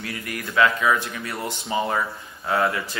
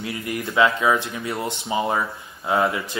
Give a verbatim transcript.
community. The backyards are going to be a little smaller. Uh, they're